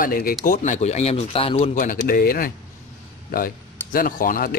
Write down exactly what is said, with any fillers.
Đến cái cốt này của anh em chúng ta luôn, gọi là cái đế này. Đấy, rất là khó nó để